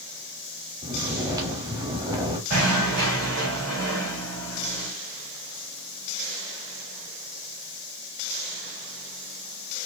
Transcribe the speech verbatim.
(no speech)